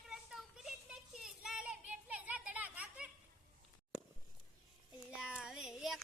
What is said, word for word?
લાવે એક